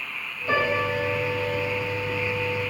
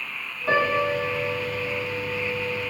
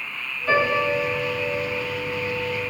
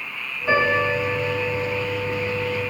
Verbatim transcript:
(no speech)